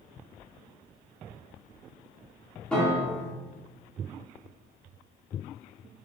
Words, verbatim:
(no speech)